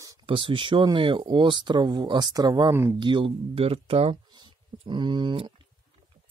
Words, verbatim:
посвященный остров, островам Гилберта.